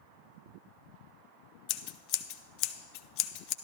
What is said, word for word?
(no speech)